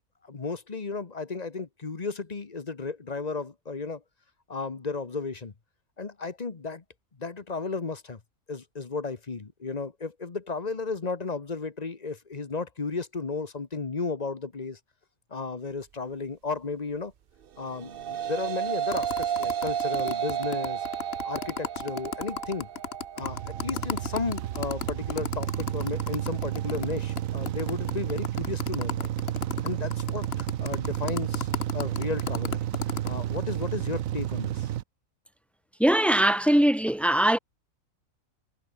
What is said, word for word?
Mostly, you know, i think i think curiosity is the dri- driver of, uh, you know um, their observation. And I think that that a traveler must have, is is what I feel. You know, if if the traveler is not an observatory, if he's not curious to know something new about the place uh, where he's traveling, or maybe, you know, um, there are many other aspects like cultural, business, architectural, anything, uh, at least in some uh, particular topic, or in some particular niche, uh, they would be very curious to know about. And that's what uh, defines a real traveler. Uh, what is what is your take on this? Yeah, yeah, absolutely. I,